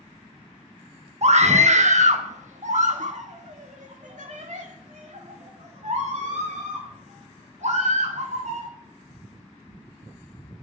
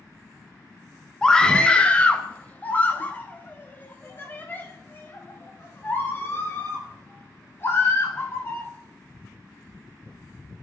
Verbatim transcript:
(no speech)